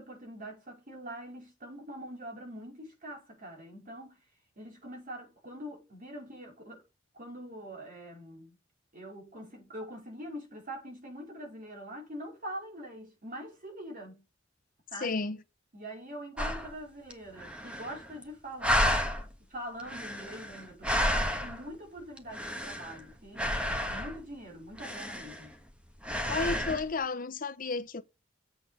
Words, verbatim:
oportunidade, só que lá eles estão com uma mão de obra muito escassa, cara. Então, eles começaram, quando viram que, quando é, eu, consegui, eu conseguia me expressar, porque a gente tem muito brasileiro lá que não fala inglês, mas se vira, tá? Sim. E aí eu encontro brasileira que gosta de falar, falando inglês, tem muita oportunidade de trabalho, e muito dinheiro, muita grana mesmo. Ai, que legal, não sabia que